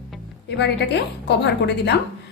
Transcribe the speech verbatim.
এবার এটাকে কভার করে দিলাম।